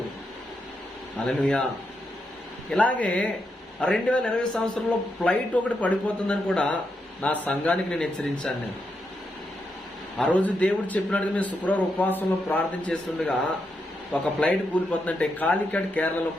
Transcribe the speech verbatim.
హల్లెలూయా. ఇలాగే రెండు వేల ఇరవై సంవత్సరంలో ఫ్లైట్ ఒకటి పడిపోతుందని కూడా నా సంఘానికి నేను హెచ్చరించాను. నేను ఆ రోజు దేవుడు చెప్పినట్టుగా మేము శుక్రవారం ఉపవాసంలో ప్రార్థన చేస్తుండగా ఒక ఫ్లైట్ కూలిపోతుందంటే కాలికట్ కేరళలో